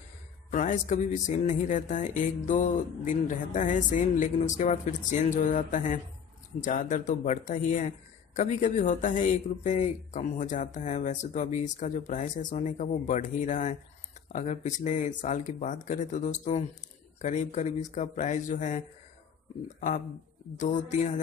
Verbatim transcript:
Price कभी भी same नहीं रहता है, एक दो दिन रहता है सेम, लेकिन उसके बाद फिर चेंज हो जाता है। ज़्यादातर तो बढ़ता ही है, कभी कभी होता है एक रुपये कम हो जाता है। वैसे तो अभी इसका जो प्राइस है सोने का वो बढ़ ही रहा है। अगर पिछले साल की बात करें तो दोस्तों करीब करीब इसका प्राइस जो है आप दो तीन हज़ार